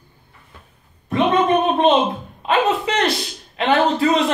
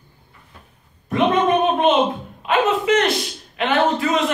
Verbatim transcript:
Blub, blub, blub, blub, blub. I'm a fish, and I will do as I